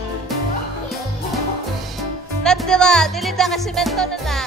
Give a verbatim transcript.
なっては、dili ta ka semento na na.